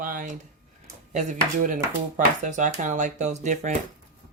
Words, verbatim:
find as if you do it in the food processor. I kind of like those different